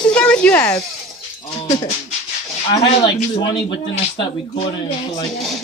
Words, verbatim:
How much you have? Um, I had like twenty, but then I stopped recording for like